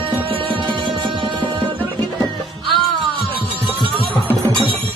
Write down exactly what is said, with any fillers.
(no speech)